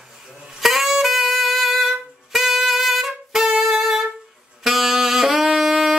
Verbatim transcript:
(no speech)